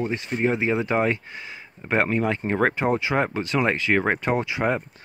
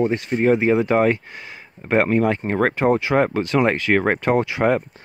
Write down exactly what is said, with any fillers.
this video the other day about me making a reptile trap, but it's not actually a reptile trap.